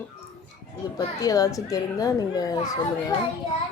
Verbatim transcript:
இதை பற்றி ஏதாச்சும் தெரிஞ்சால் நீங்கள் சொல்லுங்கள்.